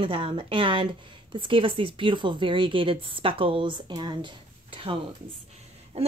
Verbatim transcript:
them, and this gave us these beautiful variegated speckles and tones. And